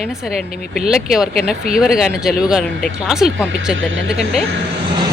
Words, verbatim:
అయినా సరే అండి మీ పిల్లలకి ఎవరికైనా ఫీవర్ కానీ జలుబు కానీ ఉంటే క్లాసులకు పంపించొద్దండి. ఎందుకంటే